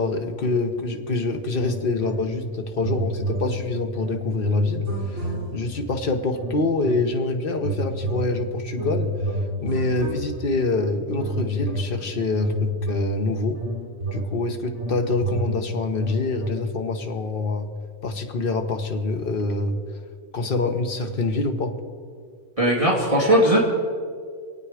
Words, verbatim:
que, que, je- que je- que j'ai resté là-bas juste trois jours, donc c'était pas suffisant pour découvrir la ville. Je suis parti à Porto et j'aimerais bien refaire un petit voyage au Portugal, mais euh, visiter euh, une autre ville, chercher un truc euh, nouveau. Du coup, est-ce que tu as des recommandations à me dire, des informations euh, particulières à partir du, euh, concernant une certaine ville ou pas? Euh, grave, franchement, déjà,